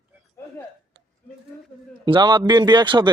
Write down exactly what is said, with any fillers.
জামাত BNP একসাথে।